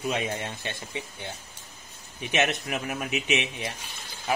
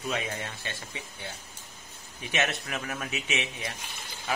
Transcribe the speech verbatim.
dua ya yang saya sepit ya. Jadi harus benar-benar mendidih ya.